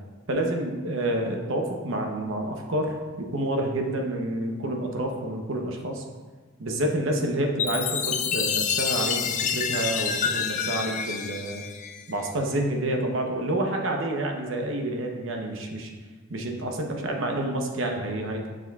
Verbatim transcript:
فلازم آه، التوافق مع مع الافكار يكون واضح جدا من كل الاطراف ومن كل الاشخاص، بالذات الناس اللي هي بتبقى عايزه تفرض نفسها عليك بفكرتها او تفرض نفسها عليك بال- بعصفها الذهني اللي هي طبعا اللي هو حاجه عاديه يعني زي اي بني ادم، يعني مش مش مش انت اصلا انت مش قاعد مع ايلون ماسك يعني هي هي